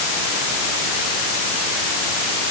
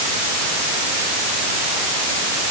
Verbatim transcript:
(no speech)